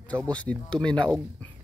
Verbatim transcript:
Sa ubos dito may naog